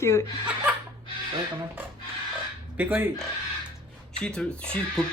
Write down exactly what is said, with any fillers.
Cute. Pick she she she